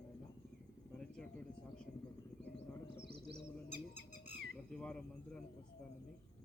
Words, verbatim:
ఆయన మరి ఇచ్చినటువంటి సాక్ష్యాన్ని బట్టి కొంతనాడు ప్రతి దినములని ప్రతి వారం మందిరానికి వస్తానని